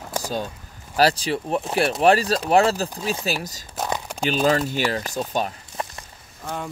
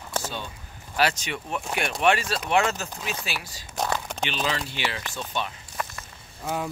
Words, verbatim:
So that's you. Okay, what is it? What are the three things you learned here so far? Um.